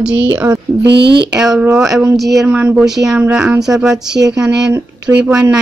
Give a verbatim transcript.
G V rho এবং জি এর মান বসিয়ে আমরা आंसर পাচ্ছি এখানে থ্রি পয়েন্ট নাইন